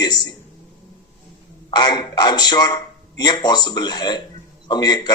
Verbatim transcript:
कैसे। I'm I'm sure ये possible है, हम ये कर